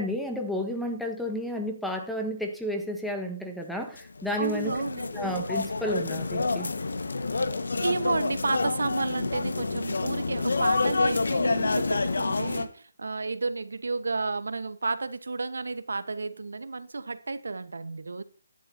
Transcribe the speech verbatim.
అండి. అంటే భోగి మంటలతోని అన్ని పాతవన్నీ తెచ్చి వేసేసేయాలంటారు కదా! దాని వెనక అవును. ఏమైనా ప్రిన్సిపల్ ఉందా దీనికి? ఏమో అండి. పాత సామాన్లంటేనే కొంచెం ఊరికే ఒక పాతది అంటే మనకి ఆహ్, ఏదో నెగెటివ్‌గా మనం పాతది చూడంగానే ఇది పాతగయితుందని మనసు హర్ట్ అయితదంట అండి. రో